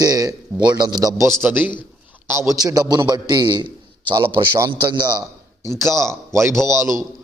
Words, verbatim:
అంటే బోల్డ్ అంత డబ్బు వస్తుంది. ఆ వచ్చే డబ్బును బట్టి చాలా ప్రశాంతంగా ఇంకా వైభవాలు